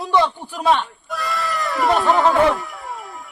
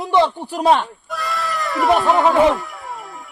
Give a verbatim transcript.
সুন্দর কুচুর মা